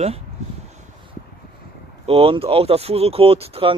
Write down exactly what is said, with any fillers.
Und auch das Fuso-Code tragen